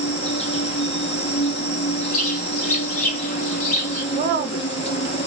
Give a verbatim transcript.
Well,